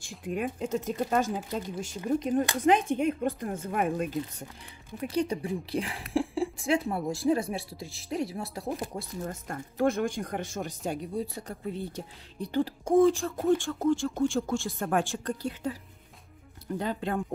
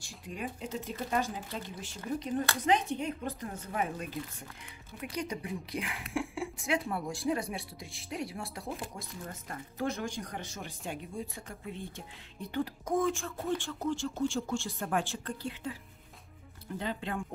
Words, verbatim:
четыре. Это трикотажные обтягивающие брюки. Ну, вы знаете, я их просто называю леггинсы. Ну, какие-то брюки. Цвет молочный, размер сто тридцать четыре, девяносто хлопок, восемь эластан. Тоже очень хорошо растягиваются, как вы видите. И тут куча, куча, куча, куча, куча собачек каких-то. Да, прям